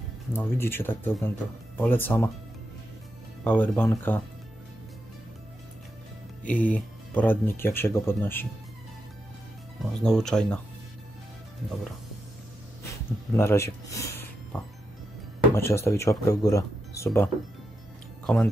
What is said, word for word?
No widzicie, tak to wygląda. Polecam. Powerbanka i poradnik, jak się go podnosi. No, znowu czajna. Dobra. Na razie. Pa. Macie zostawić łapkę w górę, suba, komentarz.